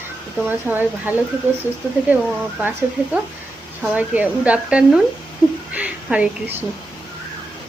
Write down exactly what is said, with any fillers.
তোমরা সবাই ভালো থেকো, সুস্থ থেকো এবং আমার পাশে থেকো। সবাইকে গুড আফটারনুন, হরে কৃষ্ণ।